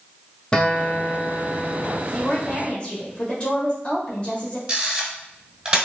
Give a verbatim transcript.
They weren't there yesterday, but the door was open just as if